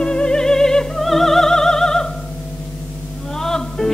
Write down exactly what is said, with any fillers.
(no speech)